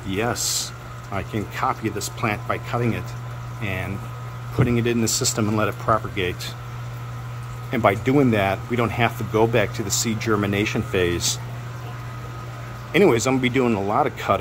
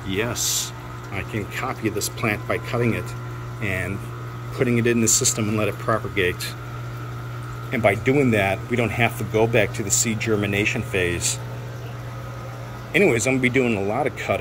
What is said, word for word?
Yes, I can copy this plant by cutting it and putting it in the system and let it propagate. And by doing that, we don't have to go back to the seed germination phase. Anyways, I'm going to be doing a lot of cutting.